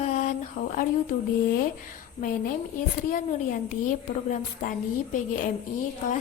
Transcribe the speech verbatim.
everyone, how are you today? My name is Ria Nurianti, program study P G M I kelas